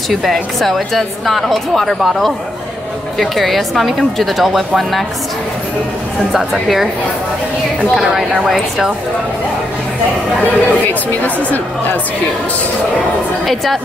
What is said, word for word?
too big, so it does not hold a water bottle. If you're curious, Mom, you can do the Dole Whip one next, since that's up here and kind of right in our way still. Okay, to me this isn't as cute. It does.